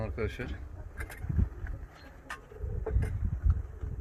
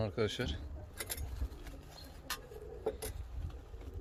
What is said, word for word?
Arkadaşlar